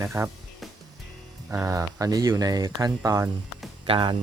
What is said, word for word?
นะครับอ่าอันนี้อยู่ในขั้นตอนการ